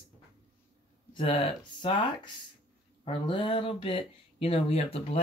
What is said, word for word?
The socks are a little bit, you know, we have the black